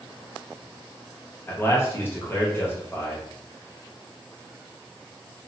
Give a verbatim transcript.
At last he is declared justified.